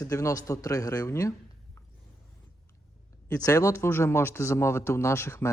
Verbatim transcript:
дев'яносто три гривні. І цей лот ви вже можете замовити у наших менеджерів.